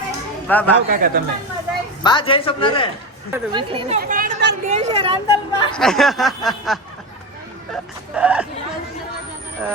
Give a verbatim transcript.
બા બા કાકા તમે બા જય સ્વપ્ના રે